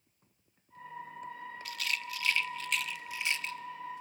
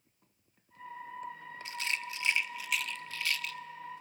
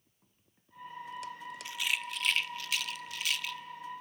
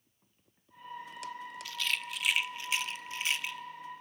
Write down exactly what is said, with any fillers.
(no speech)